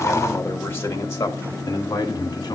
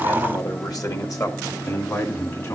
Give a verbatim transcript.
and my mother were sitting and stuff and invited him to join